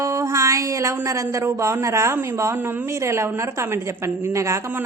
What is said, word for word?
Hi, ఎలా ఉన్నారు అందరూ? బాగున్నారా? మేము బాగున్నాం. మీరు ఎలా ఉన్నారు? కామెంట్ చెప్పండి. నిన్న కాక మొన్న